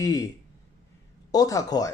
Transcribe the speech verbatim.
이 어타코이